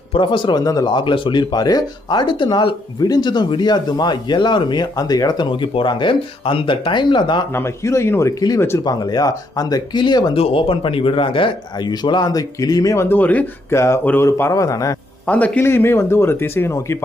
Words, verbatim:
Professor வந்து அந்த லாக்ல சொல்லியிருப்பாரு. அடுத்த நாள் விடிஞ்சதும் விடியாதுமா எல்லாருமே அந்த இடத்த நோக்கி போறாங்க. அந்த டைம்ல தான் நம்ம ஹீரோயின் ஒரு கிளி வச்சிருப்பாங்க இல்லையா, அந்த கிளியை வந்து ஓபன் பண்ணி விடுறாங்க. யூஸ்வலா அந்த கிளியுமே வந்து ஒரு ஒரு பறவை தானே, அந்த கிளியுமே வந்து ஒரு திசையை நோக்கி